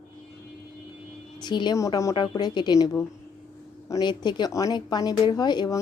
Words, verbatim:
ছিলে মোটা মোটা করে কেটে নেব, কারণ এর থেকে অনেক পানি বের হয় এবং